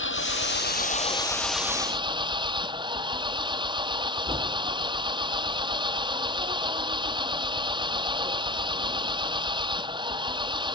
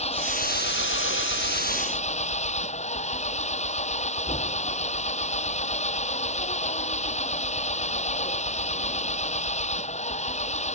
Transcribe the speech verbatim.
(no speech)